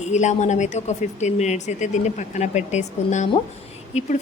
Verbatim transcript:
ఇలా మనమైతే ఒక ఫిఫ్టీన్ మినిట్స్ అయితే దీన్ని పక్కన పెట్టేసుకుందాము. ఇప్పుడు